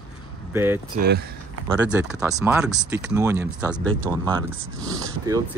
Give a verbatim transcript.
Bet var redzēt, ka tās margas tika noņemtas, tās betona margas.